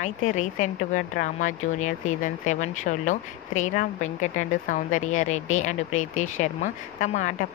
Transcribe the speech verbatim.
అయితే రీసెంట్గా drama junior season seven షోలో Sriram Venkat and Soundarya Reddy and ప్రీతి శర్మ తమ ఆట